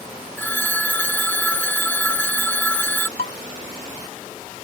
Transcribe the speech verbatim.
(no speech)